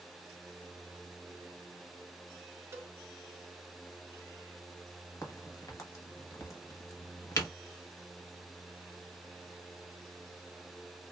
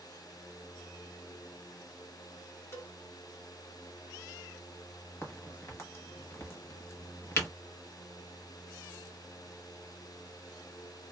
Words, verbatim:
(no speech)